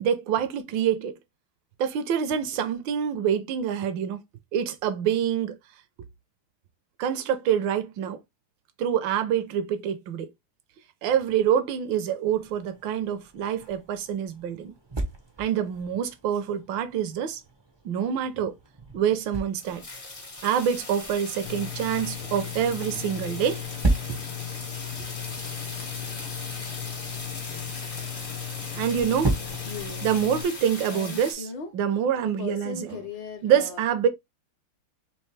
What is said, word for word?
they quietly created. The future isn't something waiting ahead, you know, it's a being constructed right now through habit repeated today. Every routine is a vote for the kind of life a person is building. And the most powerful part is this: no matter where someone stands, habits offer a second chance of every single day. And you know, the more we think about this, you know, the more I'm pursuing realizing career this uh, habit